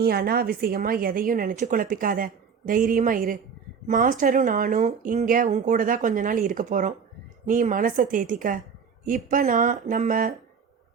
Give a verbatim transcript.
நீ அனாவசியமாக எதையும் நினச்சி குழப்பிக்காத, தைரியமாக இரு. மாஸ்டரும் நானும் இங்கே உன் கூட தான் கொஞ்ச நாள் இருக்க போகிறோம். நீ மனசை தேத்திக்க. இப்போ நான் நம்ம